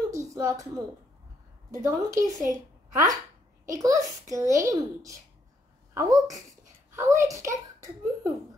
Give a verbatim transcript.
Is not move. The donkey said, huh? It was strange. How, how it's cannot move.